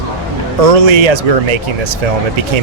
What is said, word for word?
Early as we were making this film, it became